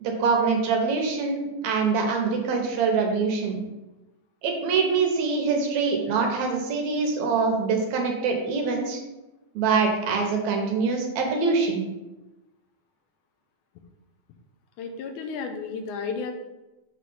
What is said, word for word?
the Cognate Revolution, and the Agricultural Revolution. It made me see history not as a series of disconnected events, but as a continuous evolution. I totally agree. The idea